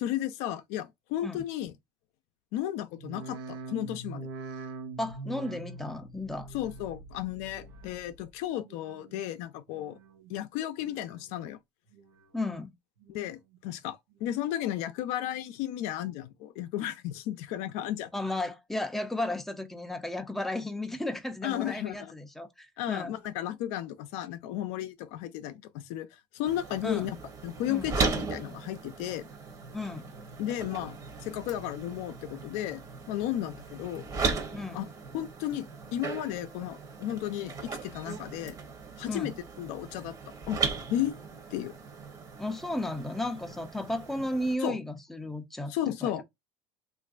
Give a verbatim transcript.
それでさ、いや、うん。本当に飲んだことなかった。この年まで。あ、飲んでみたんだ。そうそう。あのね、えっと、京都で、なんかこう、厄除けみたいなのをしたのよ。うん。で、確か。で、その時の厄払い品みたいなのあんじゃん。こう、厄払い品っていうかなんかあんじゃん。あ、まあ、や、厄払いした時になんか厄払い品みたいな感じでもらえるやつでしょ。うん、まあ、なんか落雁とかさ、なんかお守りとか入ってたりとかする。その中になんか厄除け茶みたいなのが入ってて、うん。で、まあ、せっかくだから飲もうってことで、まあ、飲んだんだけど、あ、本当に今までこの本当に生きてた中で初めて飲んだお茶だった。あ、えっていう。あ、そうなんだ。なんかさ、タバコの匂いそう、がするお茶ってそう書いてある。そう。